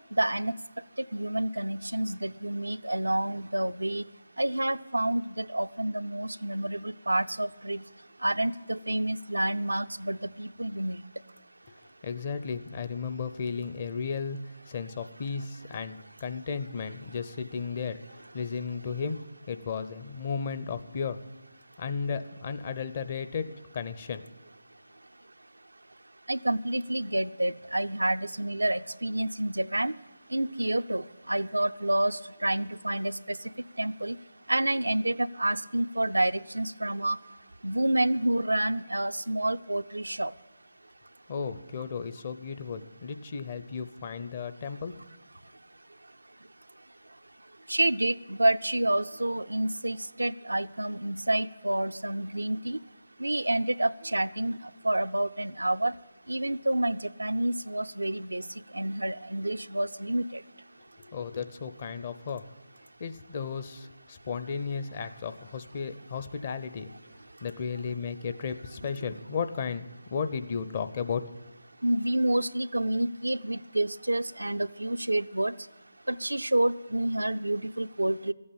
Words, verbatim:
the unexpected human connections that you make along the way. I have found that often the most memorable parts of trips aren't the famous landmarks but the people you meet. Exactly. I remember feeling a real sense of peace and contentment just sitting there, listening to him. It was a moment of pure and unadulterated connection. I completely get that. I had a similar experience in Japan. In Kyoto, I got lost trying to find a specific temple and I ended up asking for directions from a woman who ran a small pottery shop. Oh, Kyoto is so beautiful. Did she help you find the temple? She did, but she also insisted I come inside for some green tea. We ended up chatting for about an hour, even though my Japanese was very basic and her English was limited. Oh, that's so kind of her. It's those spontaneous acts of hospi- hospitality that really make a trip special. What kind? What did you talk about? We mostly communicate with gestures and a few shared words, but she showed me her beautiful poetry